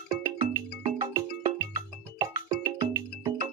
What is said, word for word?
(no speech)